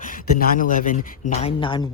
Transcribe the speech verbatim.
The nine eleven nine nine one